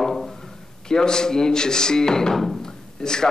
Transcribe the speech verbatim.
que é o seguinte, se esse